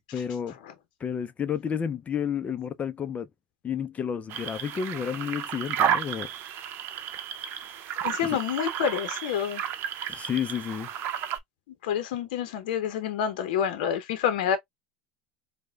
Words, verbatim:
pero, pero es que no tiene sentido el, el Mortal Kombat. Y ni que los gráficos eran muy exigentes, ¿no? Como... Es que son muy parecidos. Sí, sí, sí. Por eso no tiene sentido que saquen tanto. Y bueno, lo del FIFA me da